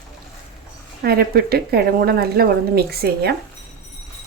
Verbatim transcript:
അരപ്പിട്ട് കിഴങ്ങ് കൂടെ നല്ലപോലെ ഒന്ന് മിക്സ് ചെയ്യാം.